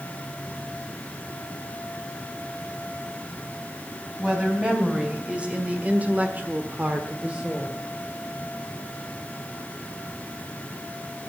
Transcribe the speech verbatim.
Whether memory is in the intellectual part of the soul.